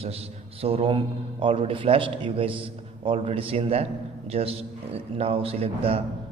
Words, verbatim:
So ROM already flashed, you guys already seen that. Just now select the